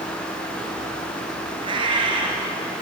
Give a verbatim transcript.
(no speech)